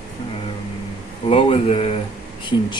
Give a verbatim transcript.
um, lower the hinge